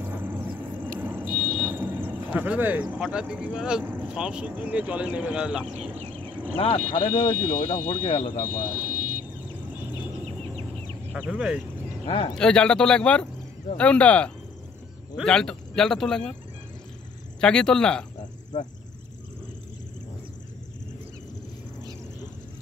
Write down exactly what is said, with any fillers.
হঠাৎ কি সব শুধু নিয়ে জলে নেমে গেল লাফিয়ে। না ধারে নেমেছিল ওটা ভরকে গেল তারপর। রাফেল ভাই হ্যাঁ এই জালটা তোল একবার, কোনটা জালটা জালটা তোল একবার, চাগিয়ে তোল না।